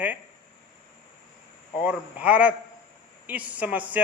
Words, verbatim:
है और भारत इस समस्या